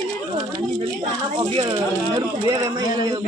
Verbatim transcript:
அப்படியே நெருப்பு வேகமே